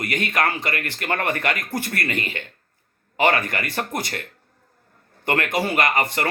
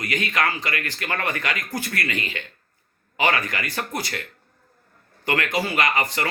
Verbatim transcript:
तो यही काम करेंगे, इसके मतलब अधिकारी कुछ भी नहीं है और अधिकारी सब कुछ है। तो मैं कहूंगा अफसरों